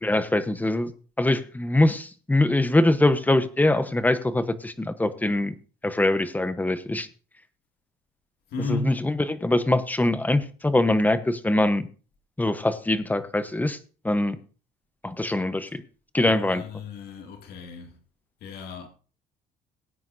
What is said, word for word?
Ja, ich weiß nicht. Das ist, also ich muss, ich würde es, glaube ich, glaube ich, eher auf den Reiskocher verzichten als auf den Airfryer, würde ich sagen, tatsächlich. Das ist Hm. nicht unbedingt, aber es macht es schon einfacher und man merkt es, wenn man so fast jeden Tag Reis isst, dann macht das schon einen Unterschied. Geht einfach einfacher. Äh, okay. Ja.